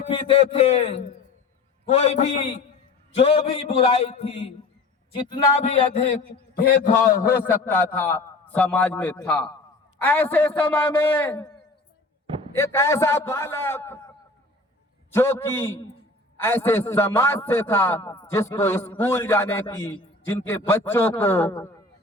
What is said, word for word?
पीते थे, कोई भी जो भी बुराई थी, जितना भी अधिक भेदभाव हो सकता था समाज में था। ऐसे समय में एक ऐसा बालक जो कि ऐसे समाज से था जिसको स्कूल जाने की, जिनके बच्चों को